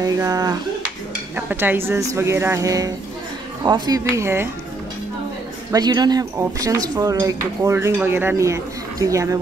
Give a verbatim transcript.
appetisers वगैरह है, coffee भी है, but you don't have options for like cold drink वगैरह नहीं है क्योंकि यहाँ पे